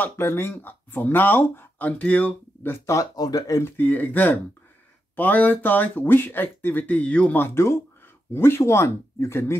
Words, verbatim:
start planning from now until the start of the N C A exam. Prioritize which activity you must do, which one you can miss